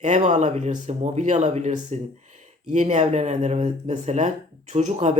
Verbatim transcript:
ev alabilirsin, mobilya alabilirsin. Yeni evlenenlere mesela çocuk haberi